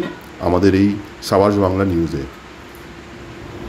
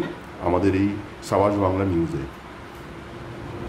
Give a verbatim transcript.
আমাদের এই সাওয়াজ বাংলা নিউজে।